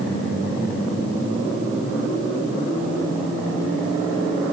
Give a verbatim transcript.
(no speech)